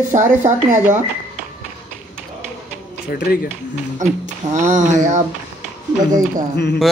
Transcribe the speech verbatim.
सारे साथ में आ जाओ। फट रही क्या? हाँ यार लगा ही था।